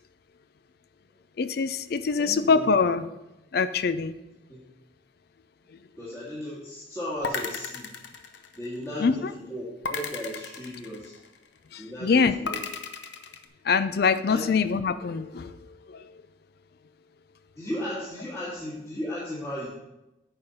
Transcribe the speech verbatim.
It is it is a superpower, actually. because I don't know, two hours of sleep, then you now go to work, work that is strenuous. You now go to Yeah, work. and like nothing And even happened. did you ask? Did you ask him? Did you ask him how he